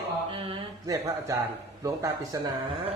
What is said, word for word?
เรียกพระอาจารย์หลวงตาปริศนา